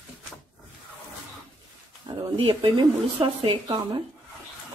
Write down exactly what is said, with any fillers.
அதை வந்து எப்பயுமே முழுசா சேர்க்காம